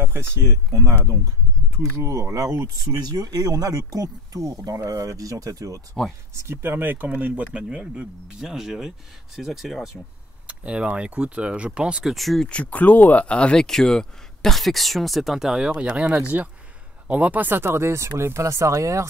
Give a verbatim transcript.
Appréciez, on a donc toujours la route sous les yeux et on a le contour dans la vision tête haute. Ouais. Ce qui permet, comme on a une boîte manuelle, de bien gérer ses accélérations. Eh ben écoute, euh, je pense que tu, tu clôt avec euh, perfection cet intérieur, il n'y a rien à dire. On va pas s'attarder sur les places arrière,